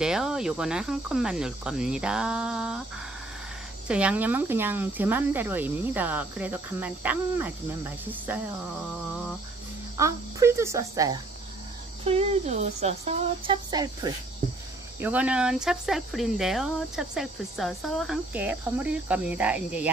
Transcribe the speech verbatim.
어때요? 요거는 한 컵만 넣을 겁니다. 저 양념은 그냥 제 맘대로입니다. 그래도 간만 딱 맞으면 맛있어요. 아, 풀도 썼어요. 풀도 써서 찹쌀풀. 요거는 찹쌀풀인데요. 찹쌀풀 써서 함께 버무릴 겁니다. 이제